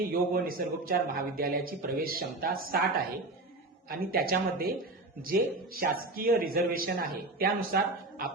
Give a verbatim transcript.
योग व निसर्गोपचार महाविद्यालयाची प्रवेश क्षमता साठ आहे आणि त्याच्यामध्ये जे शासकीय रिझर्वेशन आहे त्यानुसार